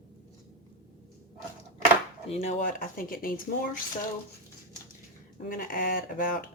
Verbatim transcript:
And you know what? I think it needs more, so I'm going to add about